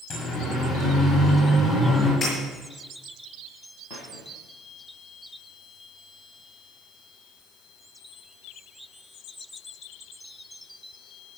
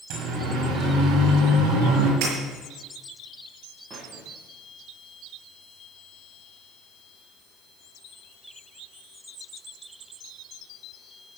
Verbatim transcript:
(no speech)